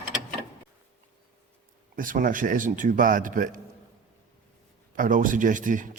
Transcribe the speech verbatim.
This one actually isn't too bad, but I would always suggest to